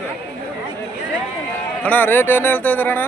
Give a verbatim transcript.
ಅಣ್ಣ ರೇಟ್ ಏನು ಹೇಳ್ತಾ ಇದ್ದೀರ ಅಣ್ಣ?